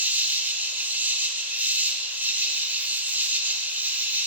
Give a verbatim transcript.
(no speech)